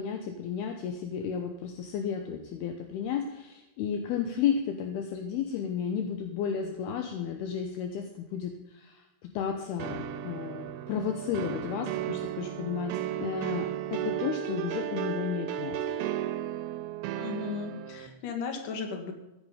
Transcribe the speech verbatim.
Принять и принять, я, себе, я вот просто советую тебе это принять. И конфликты тогда с родителями, они будут более сглажены, даже если отец будет пытаться э, провоцировать вас, потому что, вы же понимаете, э, это то, что уже у него не отнять. Угу. Я, знаешь, тоже как бы